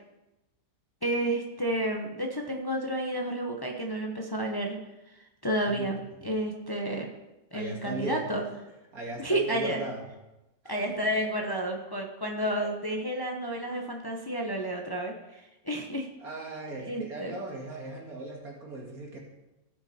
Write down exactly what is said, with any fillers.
Este, de hecho tengo otro ahí de Jorge Bucay que no lo he empezado a leer todavía. Este, El Allá está candidato. bien, allá está bien Allá, guardado. allá está bien guardado. Cu- Cuando dejé las novelas de fantasía lo leo otra vez. Ay, es que, ah, no, Este, esas, esas novelas están como difícil que